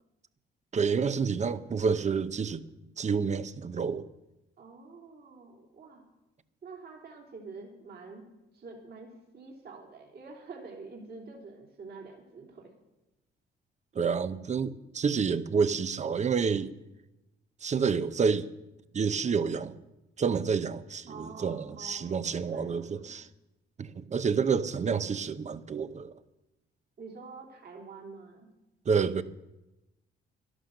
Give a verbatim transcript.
对，因为身体那个部分是其实几乎没有什么肉。哦，哇，那它这样其实蛮是蛮稀少的诶，因为它等于一只就只能吃那两只腿。对啊，真其实也不会稀少了，因为现在有在也是有养专门在养殖这种食用哦，鲜花的，是而且这个产量其实蛮多的。你说台湾吗？对对